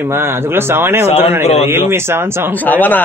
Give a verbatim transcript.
அதுக்குள்ள செவனே வந்துடும் நினைக்கிறேன். ரியல்மி செவன் செவன் செவனா